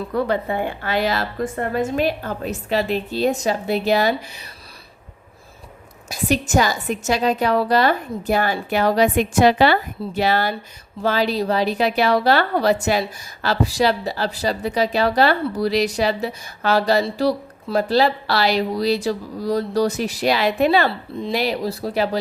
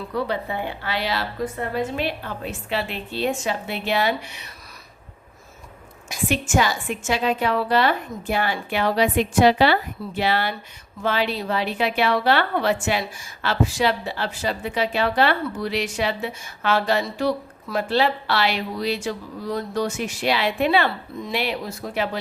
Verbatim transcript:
को बताया। आया आपको समझ में? अब इसका देखिए शब्द ज्ञान। शिक्षा, शिक्षा का क्या होगा? ज्ञान। क्या होगा शिक्षा का? ज्ञान। वाणी, वाणी का क्या होगा? वचन। अपशब्द, अपशब्द का क्या होगा? बुरे शब्द। आगंतुक मतलब आए हुए, जो दो शिष्य आए थे ना नए, उसको क्या बोले?